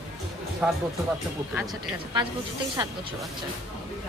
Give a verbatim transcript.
সাত বছর বাচ্চা পড়তে। আচ্ছা ঠিক আছে, পাঁচ বছর থেকে সাত বছর বাচ্চা।